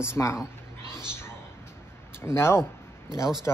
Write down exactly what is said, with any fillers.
Smile. No, no straw.